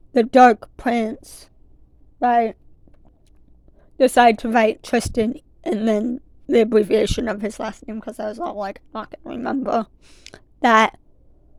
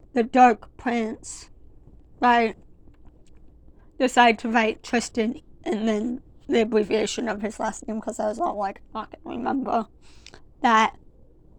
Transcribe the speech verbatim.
The Dark Prince. I decided to write Tristan and then the abbreviation of his last name because I was all like, I can't remember that.